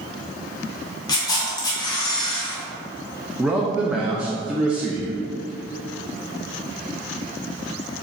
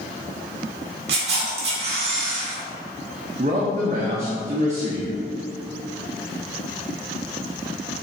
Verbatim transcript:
Rub the mask through a sieve.